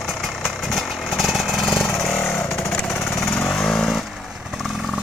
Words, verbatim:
(no speech)